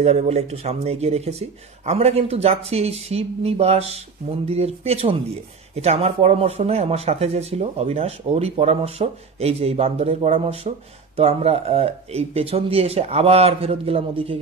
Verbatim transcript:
যাবে বলে একটু সামনে এগিয়ে রেখেছি। আমরা কিন্তু যাচ্ছি এই শিবনিবাস মন্দিরের পেছন দিয়ে। এটা আমার পরামর্শ নয়, আমার সাথে যে ছিল অবিনাশ ওরই পরামর্শ, এই যে এই বান্দরের পরামর্শ। তো আমরা এই পেছন দিয়ে এসে আবার ফেরত গেলাম ওদিকে।